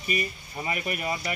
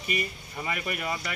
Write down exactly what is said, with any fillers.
कि हमारी कोई जवाबदारी